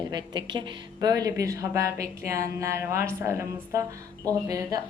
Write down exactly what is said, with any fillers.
Elbette ki böyle bir haber bekleyenler varsa aramızda bu haberi de